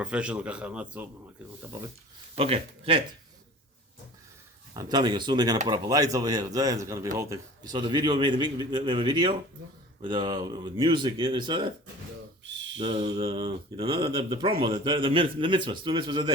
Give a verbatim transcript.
Professional ככה, מה טוב, okay, chet. I'm telling you, soon they're going to put up lights over here. It's going to be a whole thing. You saw the video we made? We made a video with uh, with music. You saw that? The, the, you know, the, the promo, the, the, the mitzvahs, two mitzvahs a day.